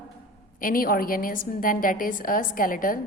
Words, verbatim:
any organism, then that is a skeletal